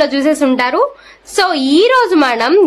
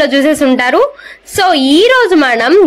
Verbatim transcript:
చూసేసి ఉంటారు. సో ఈ రోజు మనం